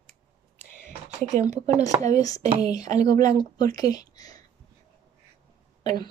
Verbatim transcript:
Me quedan un poco los labios eh, algo blancos porque, bueno,